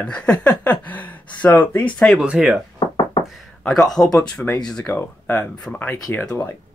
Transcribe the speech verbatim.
So these tables here, I got a whole bunch from ages ago um, from IKEA. They're like